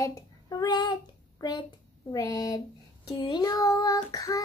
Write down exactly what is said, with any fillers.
Red, red, red, red. Do you know what color?